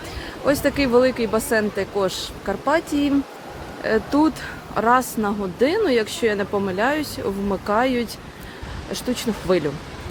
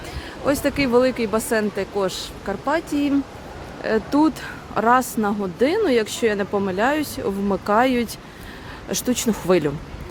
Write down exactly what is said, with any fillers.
Ось такий великий басейн також в Карпатії. Тут раз на годину, якщо я не помиляюсь, вмикають штучну хвилю.